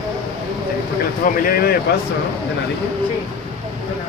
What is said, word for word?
Porque en tu familia viene de Pasto, ¿no? De Nariño. Sí.